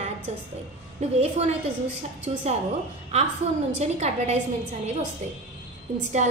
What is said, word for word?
Ads వస్తాయి. నువ్వు ఏ phone అయితే చూసా చూసావో ఆ ఫోన్ నుంచే నీకు అడ్వర్టైజ్మెంట్స్ అనేవి వస్తాయి. ఇన్స్టా